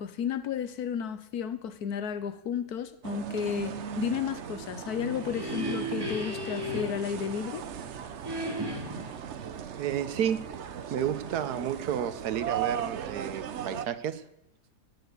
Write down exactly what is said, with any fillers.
Cocina puede ser una opción, cocinar algo juntos, aunque dime más cosas. ¿Hay algo, por ejemplo, que te guste hacer al aire libre? Eh, sí, me gusta mucho salir a ver eh, paisajes